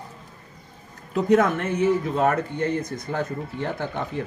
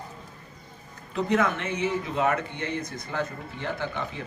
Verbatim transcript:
तो फिर हमने ये जुगाड़ किया, ये सिलसिला शुरू किया था, काफ़ी